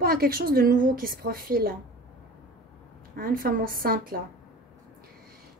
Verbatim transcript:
rapport à quelque chose de nouveau qui se profile. Hein, une femme enceinte là.